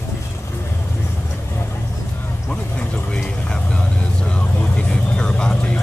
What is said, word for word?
One of the things that we have done is uh, looking at Kiribati